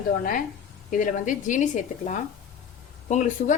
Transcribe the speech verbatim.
வந்தோடனே இதில் வந்து ஜீனி சேர்த்துக்கலாம். உங்களுக்கு சுகர்